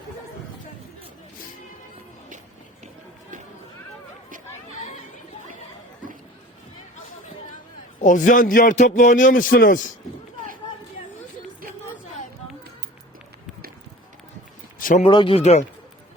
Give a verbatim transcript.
Ozan, diğer topla oynuyor musunuz? Çamura girdi.